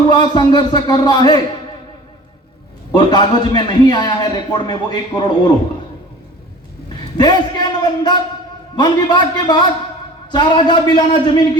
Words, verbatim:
हुआ संघर्ष कर रहा है और कागज में नहीं आया है, रिकॉर्ड में, वो एक करोड़ और होगा। देश के अंदर वन विभाग के बाद चार हजार बिलाना जमीन की